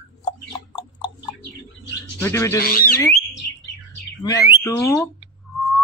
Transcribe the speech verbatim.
Wait, wait, wait. Me have to